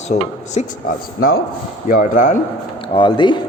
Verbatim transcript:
So six hours. Now your turn. All the